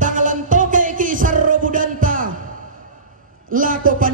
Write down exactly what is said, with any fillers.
tangalan toke ki sarro budanta lako pan